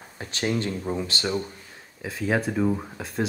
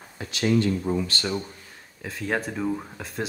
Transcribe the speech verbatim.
a changing room. So if he had to do a physical